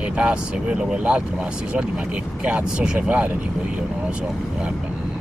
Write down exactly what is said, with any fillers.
le tasse, quello, quell'altro, ma sti soldi ma che cazzo ce fate, dico io, non lo so, guarda.